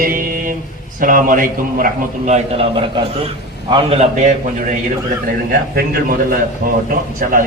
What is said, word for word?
அஸ்ஸலாமு அலைக்கும் வரஹ்மத்துல்லாஹி தஆலா வபரகாத்துஹு. ஆண்கள் அப்படியே கொஞ்சம் இருப்பிடத்தில் இருங்க, பெண்கள் முதல்ல போகட்டும். இன்ஷா அல்லாஹ்